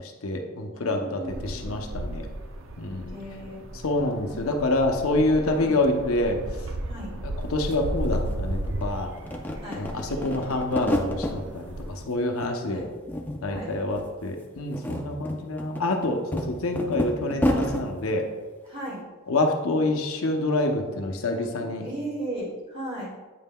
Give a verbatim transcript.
してプラン立ててしましたね。うん、そうなんですよ。だからそういう旅が多いので、はい、今年はこうだったねとか、はい、あそこのハンバーガー美味しかったねとか、そういう話で大体終わって、はい、うん、そんな感じだな。あ、あとそうそう、前回は去年の夏なので、はい、オアフ島一周ドライブっていうのを久々に、えーはい